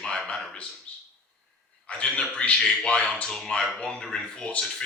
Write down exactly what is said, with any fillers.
my mannerisms. I didn't appreciate why until my wandering thoughts had